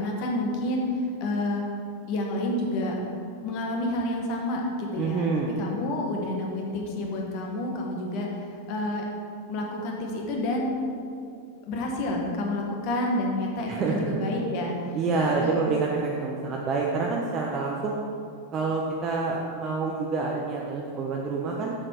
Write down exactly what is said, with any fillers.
Karena kan mungkin, eee, yang lain juga mengalami hal yang sama gitu ya, tapi Mhm. kamu udah nemuin tipsnya buat kamu, kamu juga, eee, melakukan tips itu dan berhasil kamu lakukan dan ternyata efeknya juga baik ya. Iya, itu Eee, s memberikan efek yang sangat baik karena kan secara tak langsung kalau kita mau juga ada niatan untuk beban di rumah kan